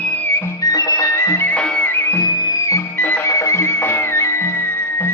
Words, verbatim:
(no speech)